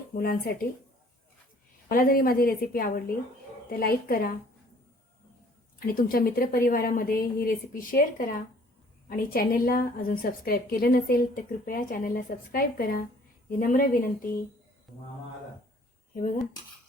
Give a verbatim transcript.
मुलांसाठी. मला जरी माझी रेसिपी आवडली तर लाईक करा आणि तुमच्या मित्रपरिवारामध्ये ही रेसिपी शेअर करा. आणि चॅनलला अजून सबस्क्राईब केलं नसेल तर कृपया चॅनलला सबस्क्राईब करा ही नम्र विनंती. हे बघा